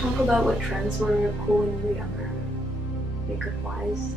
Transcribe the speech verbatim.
Talk about what trends were cool when you were younger, makeup wise.